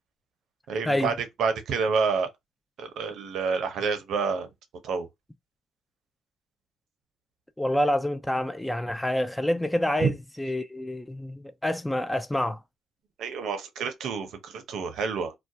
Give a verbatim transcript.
هيجي ايوه. بعد بعد كده بقى ال- الأحداث بقى تتطور. والله العظيم انت عم... يعني ح- خلتني كده عايز آه، اسمع اسمعه. أيوة، ما هو فكرته فكرته حلوة.